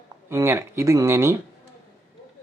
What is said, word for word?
ഇങ്ങനെ ഇതിങ്ങനെയും